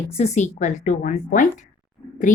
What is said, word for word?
x is equal to one point three